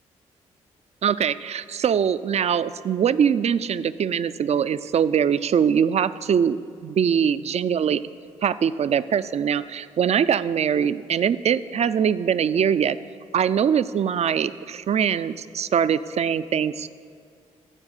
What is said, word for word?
Okay, so now what you mentioned a few minutes ago is so very true. You have to be genuinely happy for that person. Now, when I got married, and it, it hasn't even been a year yet, I noticed my friends started saying things